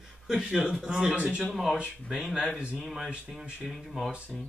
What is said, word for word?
O cheiro tá Não, eu tô sentindo malte. Bem levezinho, mas tem um cheirinho de malte, sim.